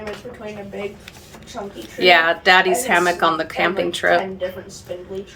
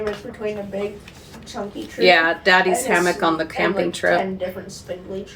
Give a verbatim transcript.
between a big chunky tree. Yeah, Daddy's hammock on the camping like trip. ten different spindly trees.